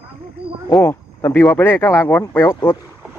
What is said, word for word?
โอ้ตันปีว่าไปเลยข้างหลังก่อนไปเอาตัว